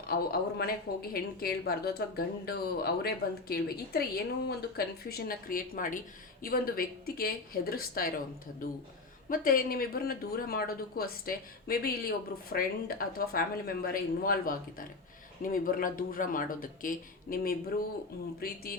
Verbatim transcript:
ಅವ್ ಅವ್ರ ಮನೆಗೆ ಹೋಗಿ ಹೆಣ್ಣು ಕೇಳಬಾರ್ದು ಅಥವಾ ಗಂಡು ಅವರೇ ಬಂದು ಕೇಳಬೇಕು, ಈ ಥರ ಏನೋ ಒಂದು ಕನ್ಫ್ಯೂಷನ್ನ ಕ್ರಿಯೇಟ್ ಮಾಡಿ ಈ ಒಂದು ವ್ಯಕ್ತಿಗೆ ಹೆದರಿಸ್ತಾ ಇರೋವಂಥದ್ದು. ಮತ್ತು ನಿಮ್ಮಿಬ್ಬರನ್ನ ದೂರ ಮಾಡೋದಕ್ಕೂ ಅಷ್ಟೇ, ಮೇ ಬಿ ಇಲ್ಲಿ ಒಬ್ಬರು ಫ್ರೆಂಡ್ ಅಥವಾ ಫ್ಯಾಮಿಲಿ ಮೆಂಬರೇ ಇನ್ವಾಲ್ವ್ ಆಗಿದ್ದಾರೆ ನಿಮ್ಮಿಬ್ಬರನ್ನ ದೂರ ಮಾಡೋದಕ್ಕೆ. ನಿಮ್ಮಿಬ್ಬರು ಪ್ರೀತಿ